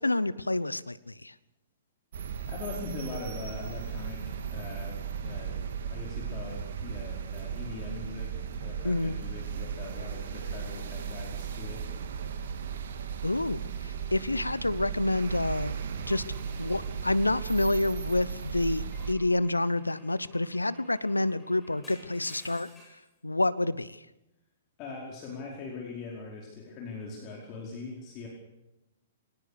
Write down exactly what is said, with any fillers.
been on your playlist lately? I've been listening to a lot of uh, electronic, uh, uh, I guess you call it yeah, uh, E D M music, electronic mm-hmm. music with uh, a lot of the type of vibes to it. Ooh, if you had to recommend uh, just, well, I'm not familiar with the E D M genre that much, but if you had to recommend a group or a good place to start, what would it be? Uh, so my favorite E D M artist, her name is uh, Closey, C